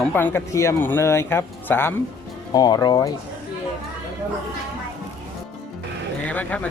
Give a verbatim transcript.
ขนมปังกระเทียมเนยครับสามห่อร้อยเป็นไงบ้างครับ